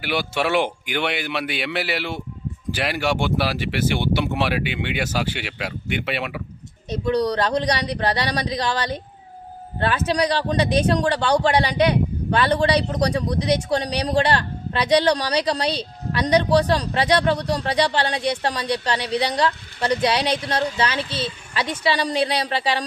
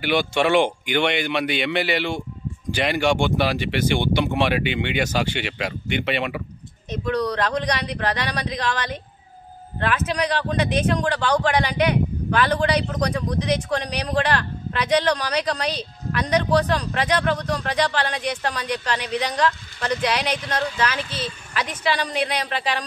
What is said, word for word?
త్వరలో ఇరవై ఐదు మంది ఎమ్మెల్యేలు జాయిన్ కాబోతున్నారని చెప్పేసి ఉత్తమ్ కుమార్ రెడ్డి మీడియా సాక్షిగా చెప్పారు. దీనిపై ఏమంటారు? ఇప్పుడు రాహుల్ గాంధీ ప్రధానమంత్రి కావాలి, రాష్ట్రమే కాకుండా దేశం కూడా బాగుపడాలంటే వాళ్ళు కూడా ఇప్పుడు కొంచెం బుద్ధి తెచ్చుకొని మేము కూడా ప్రజల్లో మమేకమై అందరి కోసం ప్రజాప్రభుత్వం ప్రజాపాలన చేస్తామని చెప్పి అనే విధంగా వాళ్ళు జాయిన్ అవుతున్నారు. దానికి అధిష్టానం నిర్ణయం ప్రకారం